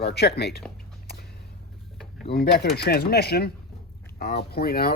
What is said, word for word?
our checkmate. Going back to the transmission, I'll point out